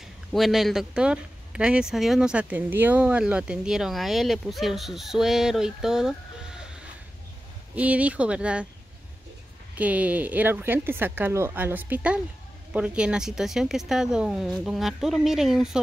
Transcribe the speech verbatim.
Bueno, el doctor, gracias a Dios, nos atendió, lo atendieron a él, le pusieron su suero y todo. Y dijo, ¿verdad?, que era urgente sacarlo al hospital, porque en la situación que está don, don Arturo, miren, en un solo